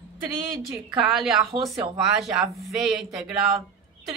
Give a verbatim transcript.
triticale, arroz selvagem, aveia integral,